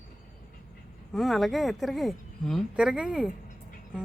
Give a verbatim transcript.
అలాగే తిరిగి తిరిగి